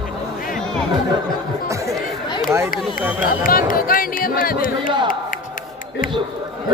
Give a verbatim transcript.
भाई, तेन कैमरा